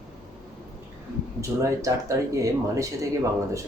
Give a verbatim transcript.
জুলাই চার তারিখে মালয়েশিয়া থেকে বাংলাদেশে